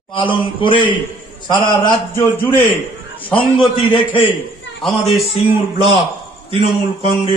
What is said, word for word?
পালন করেই সারা রাজ্য জুড়ে সংগতি রেখে আমাদের সিঙ্গুর ব্লক তৃণমূল কংগ্রেস